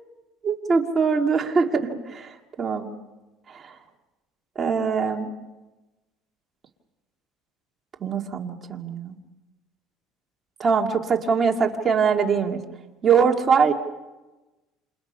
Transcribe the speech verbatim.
Çok zordu. Tamam. Emm Bunu nasıl anlatacağım ya? Tamam, çok saçma ama yasaklı kelimeler de değilmiş. Yoğurt var